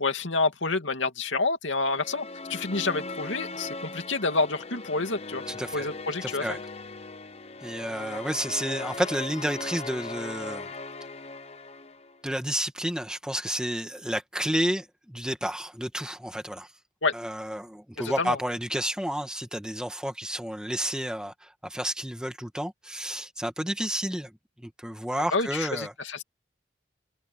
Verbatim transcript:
pourrait finir un projet de manière différente et inversement. Si tu finis jamais de projet, c'est compliqué d'avoir du recul pour les autres, tu vois? Tout à Pour fait, les autres projets tout que à tu fait, as ouais. fait. Et heu, ouais, c'est c'est en fait la ligne directrice de de de la discipline, je pense que c'est la clé du départ, de tout, en fait, voilà. Ouais, Heu, on peut mais voir par totalement. rapport à l'éducation, hein, si tu as des enfants qui sont laissés à à faire ce qu'ils veulent tout le temps, c'est un peu difficile. On peut voir Ah oui, que, tu choisis heu ta fac